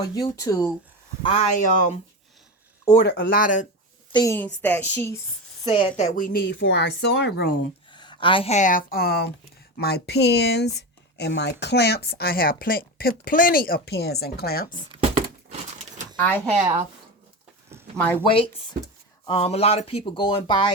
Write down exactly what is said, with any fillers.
YouTube, I um ordered a lot of things that she said that we need for our sewing room. I have um my pins and my clamps. I have pl plenty of pins and clamps. I have my weights. Um, a lot of people go and buy